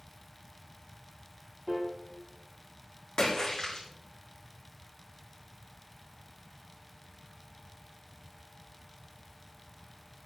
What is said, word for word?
(no speech)